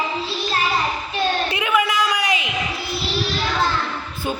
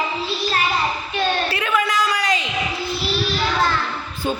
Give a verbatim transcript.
Tiruvannamalai. Super.